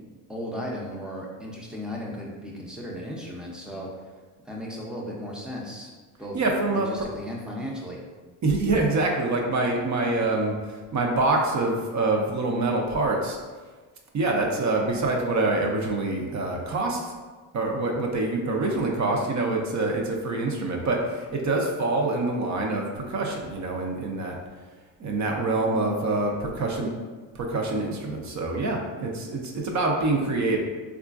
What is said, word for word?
old item or interesting item could be considered an instrument. So that makes a little bit more sense, both yeah, from logistically a, and financially. Yeah, exactly. Like my my um, my box of, of little metal parts. Yeah, that's uh, besides what I originally uh, cost, or what, what they originally cost. You know, it's a it's a free instrument, but it does fall in the line of percussion. You know, in, in that in that realm of uh, percussion percussion instruments. So yeah, it's it's it's about being creative.